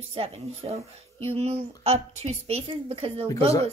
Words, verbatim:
seven. So you move up two spaces because the because logo is